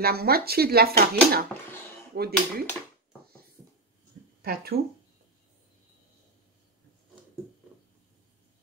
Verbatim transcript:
la moitié de la farine au début, pas tout.